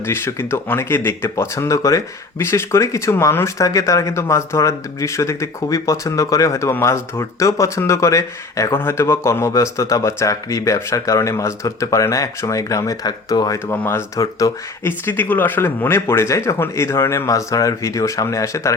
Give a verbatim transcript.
দৃশ্য কিন্তু অনেকেই দেখতে পছন্দ করে। বিশেষ করে কিছু মানুষ থাকে তারা কিন্তু মাছ ধরার দৃশ্য দেখতে খুবই পছন্দ করে, হয়তোবা মাছ ধরতেও পছন্দ করে। এখন হয়তোবা কর্মব্যস্ততা বা চাকরি ব্যবসার কারণে মাছ ধরতে পারে না, একসময় গ্রামে থাকতো হয়তোবা মাছ ধরতো। এই স্মৃতিগুলো আসলে মনে পড়ে যায় যখন এই ধরনের মাছ ধরার ভিডিও সামনে আসে। তারা